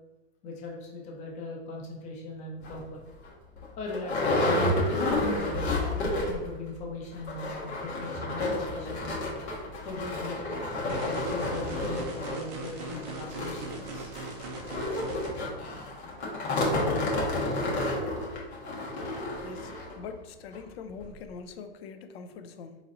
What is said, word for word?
which helps with a better concentration and proper uh, relaxation, improve information and But studying from home can also create a comfort zone.